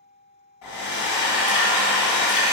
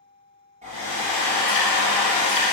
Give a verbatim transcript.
(no speech)